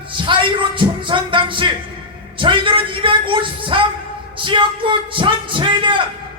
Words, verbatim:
사일오 총선 당시 저희들은 이백오십삼 지역구 전체에 대한